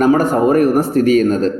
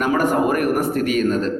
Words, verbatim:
നമ്മുടെ സൗരയൂഥം സ്ഥിതി ചെയ്യുന്നത്.